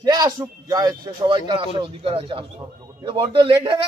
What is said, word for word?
কে আসুক, যা সবাইকার আসার অধিকার আছে, আসুক। বড্ড লেট হয়ে